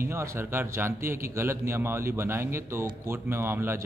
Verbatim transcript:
है और सरकार जानती है कि गलत नियमावली बनाएंगे तो कोर्ट में मामला